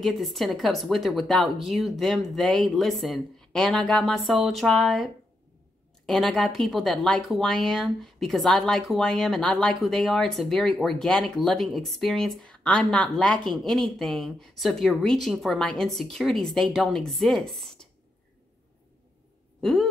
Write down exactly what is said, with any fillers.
get this Ten of Cups with or without you, them, they. Listen, and I got my soul tribe. And I got people that like who I am because I like who I am and I like who they are. It's a very organic, loving experience. I'm not lacking anything. So if you're reaching for my insecurities, they don't exist. Ooh.